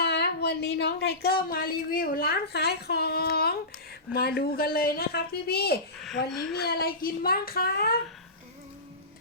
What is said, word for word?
วันนี้น้องไทเกอร์มารีวิวร้านขายของมาดูกันเลยนะครับพี่ๆวันนี้มีอะไรกินบ้างครับ